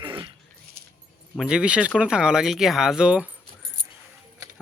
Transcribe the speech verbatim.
म्हणजे विशेष करून सांगावं लागेल की हा जो